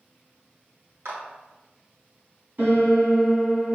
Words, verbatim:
(no speech)